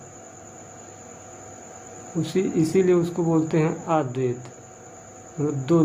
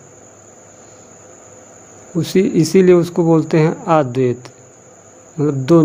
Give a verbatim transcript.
उसी इसीलिए उसको बोलते हैं अद्वैत, मतलब दो